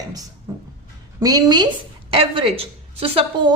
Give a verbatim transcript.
times. Mean means average. So suppose